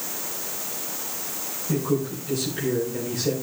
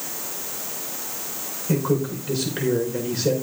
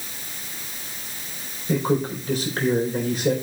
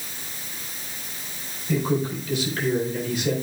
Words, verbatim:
It quickly disappeared. Then he said,